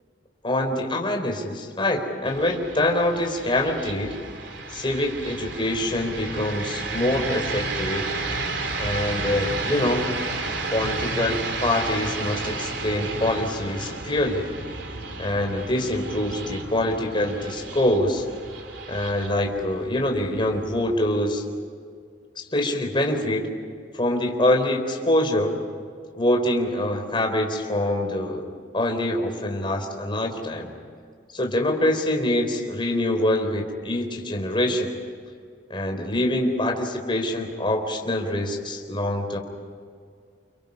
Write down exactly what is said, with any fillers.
on the awarenesses, right? And when turnout is guaranteed, civic education becomes more effective. And, uh, you know, political parties must explain policies clearly. And this improves the political discourse, uh, like, uh, you know, the young voters especially benefit from the early exposure. Voting uh, habits formed uh, early often last a lifetime. So, democracy needs renewal with each generation, and leaving participation optional risks long term.